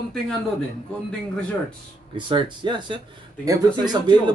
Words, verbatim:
Konting ano din, konting research. Research, yes, yeah. Everything's available.